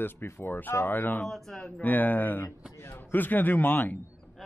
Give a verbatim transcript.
this before, so oh, I don't. Well, it's a normal yeah. Thing. It, you know. Who's gonna do mine?